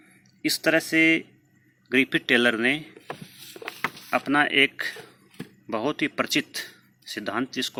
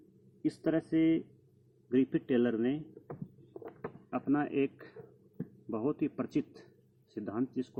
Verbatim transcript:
इस तरह से ग्रिफिथ टेलर ने अपना एक बहुत ही परिचित सिद्धांत जिसको